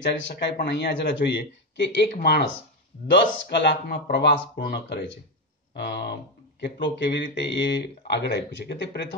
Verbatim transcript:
વિચારી શકાય, પણ અહીંયા જરા જોઈએ કે એક માણસ દસ કલાકમાં પ્રવાસ પૂર્ણ કરે છે. કેટલો કેવી રીતે એ આગળ આપ્યું છે કે તે પ્રથમ